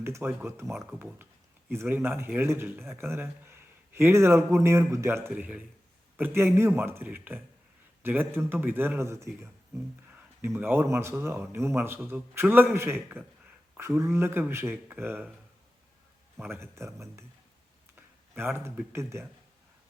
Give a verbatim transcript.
ಖಂಡಿತವಾಗಿ ಗೊತ್ತು ಮಾಡ್ಕೋಬೋದು. ಇದುವರೆಗೆ ನಾನು ಹೇಳಿರಲಿಲ್ಲ, ಯಾಕಂದರೆ ಹೇಳಿದ್ರೆ ಅಲ್ಕೊಂಡು ನೀವೇನು ಗುದ್ದಾಡ್ತೀರಿ ಹೇಳಿ, ಪ್ರತಿಯಾಗಿ ನೀವು ಮಾಡ್ತೀರಿ ಇಷ್ಟೇ. ಜಗತ್ತಿನ ತುಂಬ ಇದೇ ನಡೆದೈತಿ ಈಗ. ನಿಮ್ಗೆ ಅವ್ರು ಮಾಡಿಸೋದು, ಅವ್ರು ನೀವು ಮಾಡಿಸೋದು, ಕ್ಷುಲ್ಲಕ ವಿಷಯಕ್ಕೆ ಕ್ಷುಲ್ಲಕ ವಿಷಯಕ್ಕೆ ಮಾಡಕತ್ತಾರೆ ಮಂದಿ. ಬ್ಯಾಡ್ದು ಬಿಟ್ಟಿದ್ದೆ,